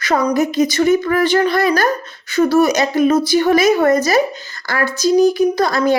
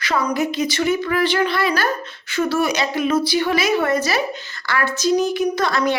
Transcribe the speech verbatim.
সঙ্গে কিছুরই প্রয়োজন হয় না, শুধু এক লুচি হলেই হয়ে যায়। আর চিনি কিন্তু আমি